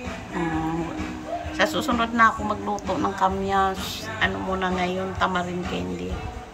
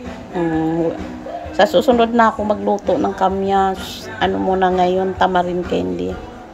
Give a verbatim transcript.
Um, sa susunod na ako magluto ng kamyas. Ano muna ngayon, tamarin candy.